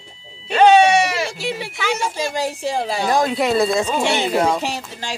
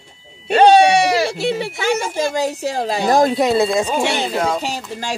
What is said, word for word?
Hey! Look at me, look at Rachel like. No, you can't look at that. Can't the knife.